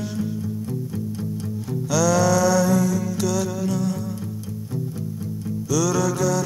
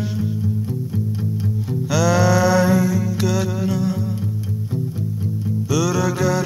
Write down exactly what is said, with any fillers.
I ain't got none, but I got